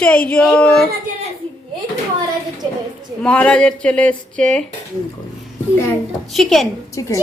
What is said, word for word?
এই যে মহারাজের চলে এসছে চিকেন চিকেন